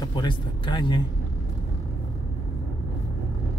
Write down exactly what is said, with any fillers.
Por esta calle.